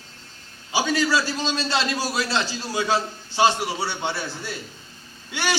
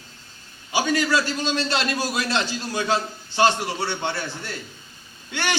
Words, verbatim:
Abi ni berarti belum minta ni bogoy na citu mereka sas tu boleh pada sini. Eh